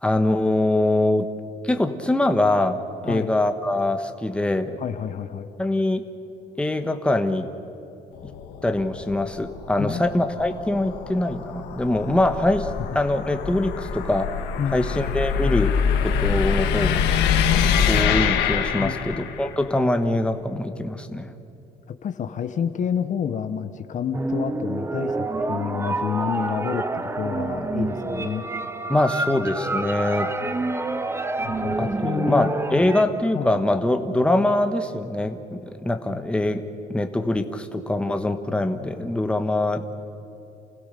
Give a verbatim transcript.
あのー結構妻が映はい。画が好きで、はいはいはいはい。たまに映画館に行ったりもします。あの、さい、うん。まあ、最近は行ってないな。でも、まあ、配信、あの、ネットフリックスとかうん。配信で見ることの方が多い気がしますけど、ほんとたまに映画館も行きますね。やっぱりその配信系の方が、まあ、時間とあと見たい作品をまあ柔軟に選べるってところがいいですよね。まあ、そうですね。あと、まあ、映画っていうか、はい。まあ、ド、ドラマですよね。なんか、えー、ネットフリックスとかアマゾンプライムでドラマ